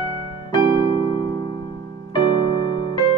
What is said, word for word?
(no speech)